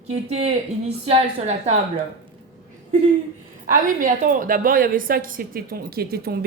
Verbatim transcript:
qui était initial sur la table. Ah oui, mais attends, d'abord il y avait ça qui, s'était tom- qui était tombé.